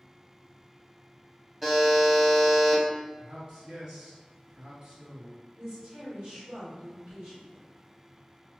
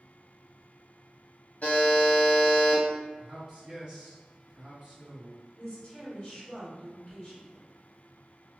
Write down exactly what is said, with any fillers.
Perhaps yes, perhaps no. Miss Terry shrugged impatiently.